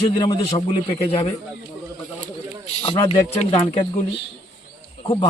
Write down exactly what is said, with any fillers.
দিনের মধ্যে সবগুলি পেকে যাবে। আপনারা দেখছেন ধান ক্ষেতগুলি খুব